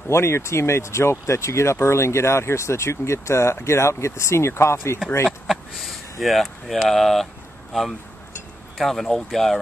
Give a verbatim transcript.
One of your teammates joked that you get up early and get out here so that you can get uh, get out and get the senior coffee rate. yeah, yeah. Uh, I'm kind of an old guy around